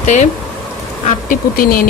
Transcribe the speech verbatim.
আপটি পুঁতি নিয়ে